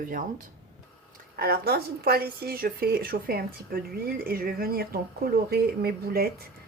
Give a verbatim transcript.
de viande. Alors dans une poêle ici, je fais chauffer un petit peu d'huile et je vais venir donc colorer mes boulettes